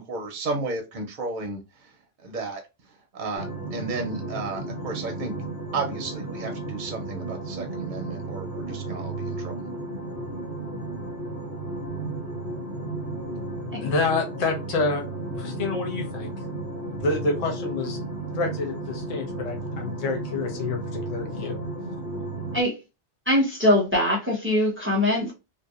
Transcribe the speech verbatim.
or some way of controlling that. Uh, and then, uh, of course, I think obviously we have to do something about the Second Amendment, or we're just going to all be in trouble. That, that uh, Christina, what do you think? The the question was directed at the stage, but I, I'm very curious of your particular view. I I'm still back a few comments